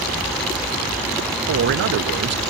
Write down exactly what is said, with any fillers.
Or in other words,